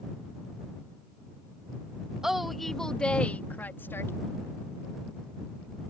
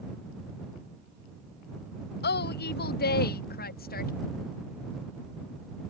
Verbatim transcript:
"Oh, evil day!" cried Stark.